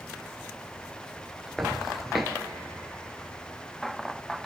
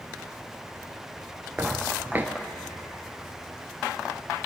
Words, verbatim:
(no speech)